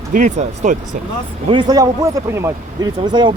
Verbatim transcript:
Дивіться, стойте, все. Ви заяву будете приймати? Дивіться, ви заяву